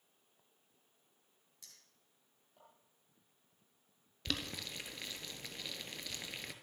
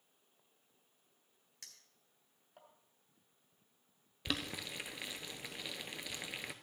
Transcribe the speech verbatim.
(no speech)